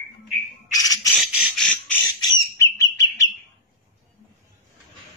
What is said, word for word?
(no speech)